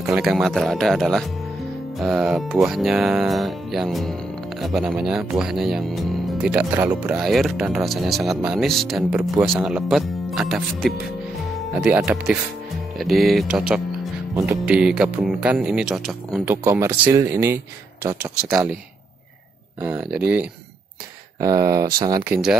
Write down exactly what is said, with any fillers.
Bottleneck yang ada adalah uh, buahnya yang apa namanya buahnya yang tidak terlalu berair dan rasanya sangat manis dan berbuah sangat lebat, adaptif. Nanti adaptif. Jadi cocok untuk dikebunkan, ini cocok. Untuk komersil ini cocok sekali. Nah, jadi uh, sangat genjar.